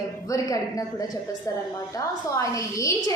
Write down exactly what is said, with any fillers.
ఎవరికి అడిగినా కూడా చెప్పేస్తారనమాట. సో ఆయన ఏం